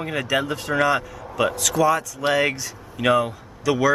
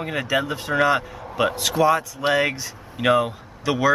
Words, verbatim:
I'm gonna deadlifts or not, but squats, legs, you know, the work.